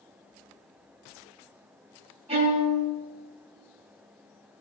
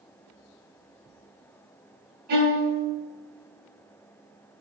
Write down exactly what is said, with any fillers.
(no speech)